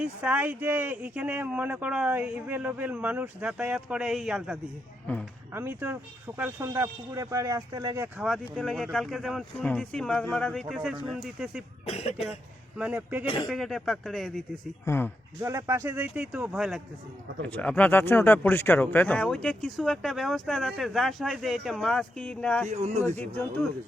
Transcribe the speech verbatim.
এই চাই যে এখানে মনে করো এভেলেবেল মানুষ যাতায়াত করে এই আলতা দিয়ে। আমি তো সকাল সন্ধ্যা পুকুরে পাড়ে আসতে লাগে, খাওয়া দিতে লাগে। কালকে যেমন চুন দিছি, মাছ মারা দিতেছে, চুন দিতেছি, মানে প্যাকেটে প্যাকেটে পাকড়ে দিতেছি। জলে পাশে যাইতেই তো ভয় লাগতেছে। আপনারা যাচ্ছেন ওটা পরিষ্কার হোক, তাই তো? হ্যাঁ, ওইটা কিছু একটা ব্যবস্থা যাতে যাস হয় যে এটা মাছ কি না জীবজন্তু